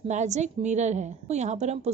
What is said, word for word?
magic mirror है, तो यहाँ पर हम